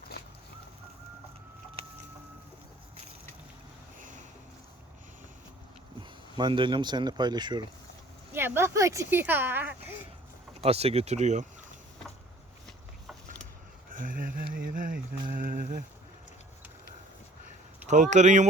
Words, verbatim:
Mandalinamı seninle paylaşıyorum. Ya babacığım ya. Asya götürüyor. Tavukların yumurtası